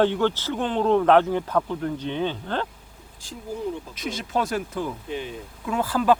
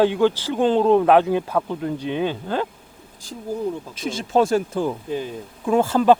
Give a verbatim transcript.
이거 칠십으로 나중에 바꾸든지. 에? 칠십으로 바꿔. 칠십 퍼센트. 예, 예. 그럼 한 박